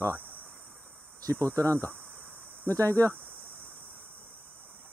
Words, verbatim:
あ、尻尾振っとらんと。むーちゃん行くよ。